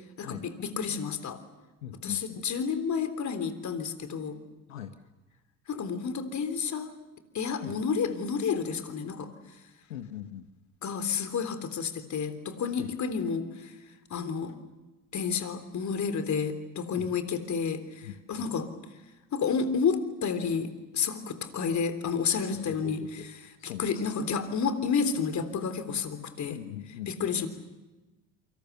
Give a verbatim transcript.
なんかはい。び、びっくりしました。うんうん私、じゅうねんまえくらいに行ったんですけど、はい。なんかもう本当電車、エア、モうん。ノレ、モノレールですかね。なんか、うんうんうん。がすごい発達してて、どこに行くにも、あの、電車、モノレールでどこうんにも行けて、うんあなんか、なんかお思ったよりすごく都会で、あの、おっしゃられてたように、びっくり、そうなんですよ。なんかギャ、おもイメージとのギャップが結構すごくうんうんて、うん。びっくりし、